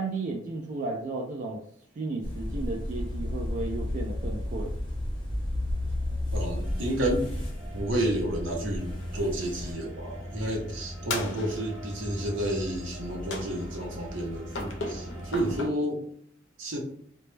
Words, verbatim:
三 D 眼镜出来之后，这种虚拟实境的街机会不会又变得更贵？呃，应该不会有人拿去做街机了吧？因为通常都是，毕竟现在行动装置这么方便的，所以说现